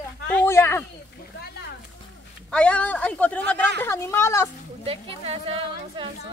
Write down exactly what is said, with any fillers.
Puya. Allá encontré unos grandes animales. ¿De quién es?